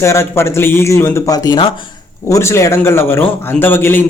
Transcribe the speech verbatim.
படத்தில் ஈகிள் வந்து பார்த்தீங்கன்னா ஒரு சில இடங்களில் வரும். அந்த வகையில்